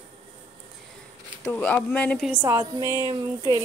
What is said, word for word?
तो अब मैंने फिर साथ में करेले